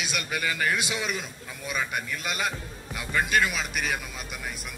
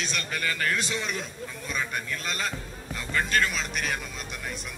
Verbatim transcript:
diesel ಬೆಲೆಯನ್ನು ಇಳಿಸೋವರೆಗೂ ನಮ್ಮ ಹೋರಾಟ ನಿಲ್ಲಲ್ಲ, ನಾವು ಕಂಟಿನ್ಯೂ ಮಾಡ್ತೀರಿ ಅನ್ನೋ ಮಾತನ್ನ ಈ